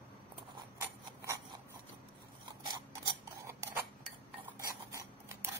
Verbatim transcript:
(no speech)